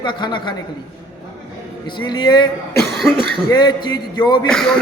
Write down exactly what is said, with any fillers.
का खाना खाने के लिए। इसीलिए ये चीज़ जो भी जो